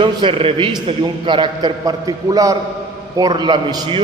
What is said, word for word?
se reviste de un carácter particular por la misión